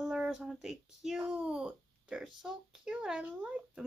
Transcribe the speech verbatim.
colors, aren't they cute? They're so cute. I like them